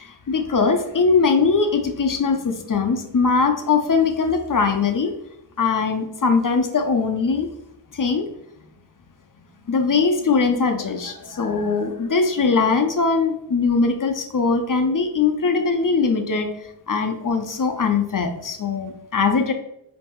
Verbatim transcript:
Because in many educational systems, marks often become the primary and sometimes the only thing the way students are judged. So, this reliance on numerical score can be incredibly limited and also unfair. So, as it